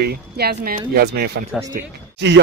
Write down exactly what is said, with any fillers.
Yasmin. Yasmin, fantastic.